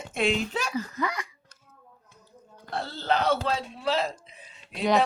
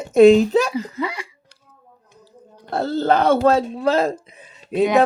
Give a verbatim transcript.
এইটা আল্লাহু আকবার। এটা